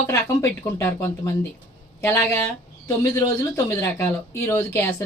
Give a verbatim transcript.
ఒక రకం పెట్టుకుంటారు కొంతమంది. ఎలాగా తొమ్మిది రోజులు తొమ్మిది రకాలు. ఈ రోజు కేసరి